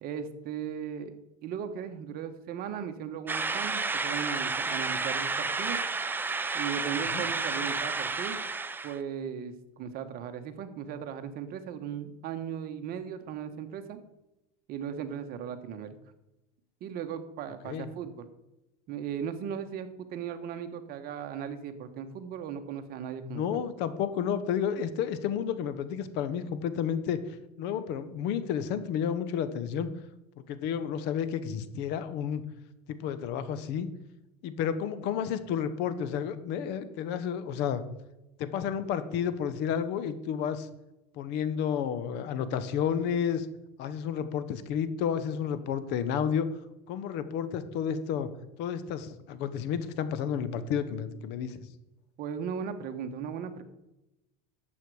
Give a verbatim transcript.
Este, y luego quedé, duré dos semanas, me hicieron luego un examen, que se van a analizar, analizar los partidos, y depende de cómo salió de cada partido, pues comencé a trabajar, y así fue, comencé a trabajar en esa empresa, duró un año y medio trabajando en esa empresa, y luego esa empresa cerró Latinoamérica. Y luego pa pasé a Ok. fútbol. Eh, no sé, no sé si has tenido algún amigo que haga análisis deportivo en fútbol o no conoces a nadie como tú. No, tampoco, no. Te digo, este, este mundo que me platicas para mí es completamente nuevo, pero muy interesante, me llama mucho la atención, porque te digo, no sabía que existiera un tipo de trabajo así. Y, pero ¿cómo, cómo haces tu reporte? O sea, eh, te das, o sea, te pasan un partido, por decir algo, y tú vas poniendo anotaciones, haces un reporte escrito, haces un reporte en audio. ¿Cómo reportas todo esto, todos estos acontecimientos que están pasando en el partido que me, que me dices? Pues una buena pregunta, una buena pregunta.